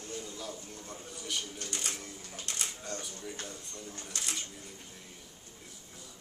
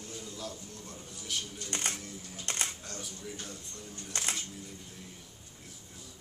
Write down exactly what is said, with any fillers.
I learned a lot more about the position and everything. I have some great guys in front of me that's teaching me and everything.